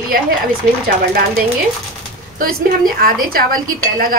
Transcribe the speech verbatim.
लिया है। अब इसमें हम चावल डाल देंगे। तो इसमें हमने आधे चावल की तह लगा